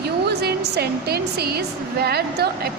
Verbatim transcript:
Use in sentences where the